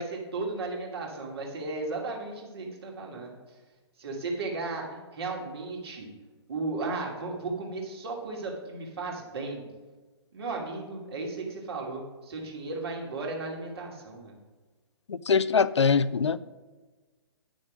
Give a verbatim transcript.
ser todo na alimentação. Vai ser é exatamente isso aí que você está falando. Se você pegar realmente o, ah, vou, vou comer só coisa que me faz bem, meu amigo, é isso aí que você falou. Seu dinheiro vai embora é na alimentação, né? Tem que ser estratégico, né?